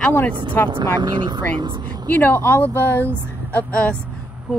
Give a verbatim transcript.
I wanted to talk to my Muni friends. You know, all of those of us who